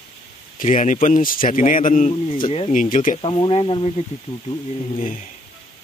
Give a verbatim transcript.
Griyanipun sejatine enten nginggil kek. Ketemune enten iki diduduki. Nggih.